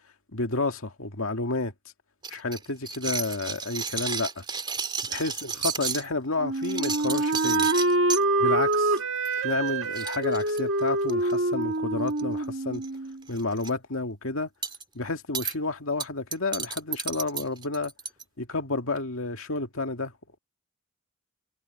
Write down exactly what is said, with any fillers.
بدراسة وبمعلومات، مش هنبتدي كده أي كلام لأ، بحيث الخطأ اللي إحنا بنقع فيه ما يتكررش تاني، بالعكس نعمل الحاجة العكسية بتاعته ونحسّن من قدراتنا ونحسّن من معلوماتنا وكده، بحيث نبقى ماشيين واحدة، واحدة كده لحد إن شاء الله رب ربنا يكبّر بقى ال الشغل بتاعنا ده.